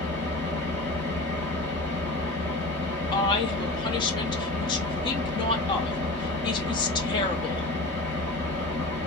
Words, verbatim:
I, your punishment, which you think not of. It is terrible.